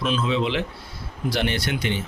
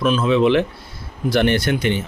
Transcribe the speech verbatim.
পূরণ হবে বলে জানিয়েছেন তিনি।